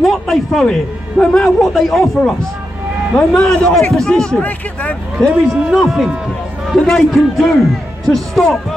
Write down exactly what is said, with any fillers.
what they throw it, no matter what they offer us, no matter the opposition, there is nothing that they can do to stop